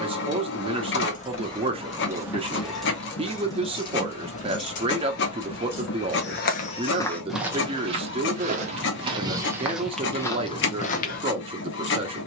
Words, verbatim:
As host, the Minister of Public Worship will officiate. He, with his supporters, pass straight up to the foot of the altar. Remember that the figure is still there and that the candles have been lighted during the approach of the procession.